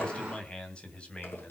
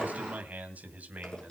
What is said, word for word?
in my hands in his mane.